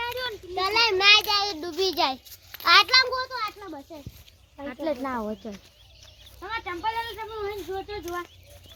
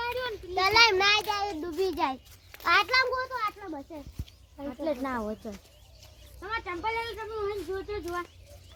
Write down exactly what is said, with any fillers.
ચલાય ના જાય ડૂબી જાય આટલા ગો તો આટલા બસે એટલે જ ના હોય ચલ તમાર ચંપલ લઈ તમે જોતો જોવા